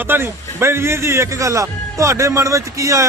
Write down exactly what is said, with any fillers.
ਪਤਾ ਨਹੀਂ। ਬਈ ਵੀਰ ਜੀ ਇੱਕ ਗੱਲ ਆ, ਤੁਹਾਡੇ ਮਨ ਵਿੱਚ ਕੀ ਆਇਆ